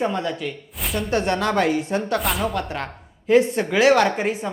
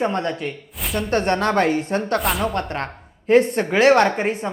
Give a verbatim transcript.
समाजाचे संत जनाबाई, संत कानोपात्रा हे सगळे वारकरी